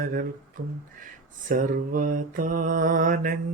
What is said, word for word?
സർവതാന